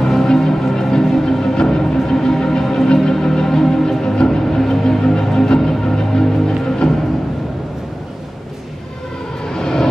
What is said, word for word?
(no speech)